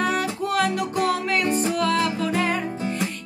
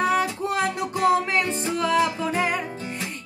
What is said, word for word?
Cuando comenzó a poner